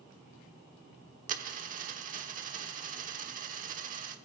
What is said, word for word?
(no speech)